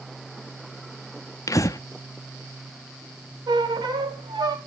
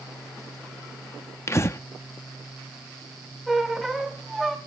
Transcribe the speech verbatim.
(no speech)